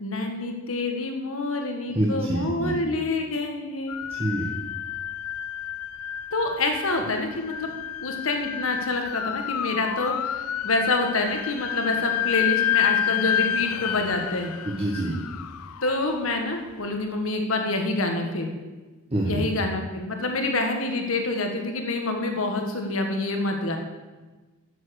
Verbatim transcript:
नैनी तेरी मोरनी को जी, मोर जी। ले गए। जी। तो ऐसा होता है ना कि मतलब उस टाइम इतना अच्छा लगता था ना कि मेरा तो वैसा होता है ना कि मतलब ऐसा प्लेलिस्ट में आजकल जो रिपीट पे बजाते हैं, जी, जी। तो मैं ना बोलूँगी मम्मी एक बार यही गाना फिर, हुँ, हुँ। यही गाना फिर। मतलब मेरी बहन इरिटेट हो जाती थी कि नहीं मम्मी बहुत सुन लिया अब ये मत गा।